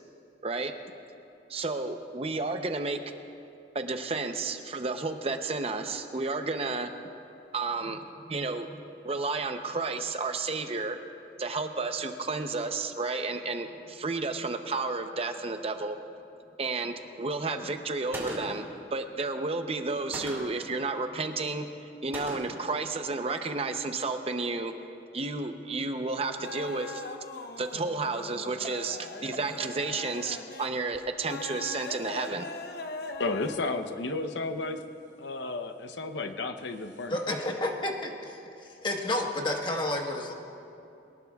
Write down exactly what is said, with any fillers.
right? So we are going to make a defense for the hope that's in us. We are going to, um, you know, rely on Christ, our Savior, to help us, who cleansed us, right, and, and freed us from the power of death and the devil. And we'll have victory over them. But there will be those who, if you're not repenting, you know, and if Christ doesn't recognize himself in you, you you will have to deal with the toll houses, which is these accusations on your attempt to ascend into heaven. Oh, it sounds, you know what it sounds like? Uh, it sounds like Dante's Inferno. It, no, but that's kind of like what it's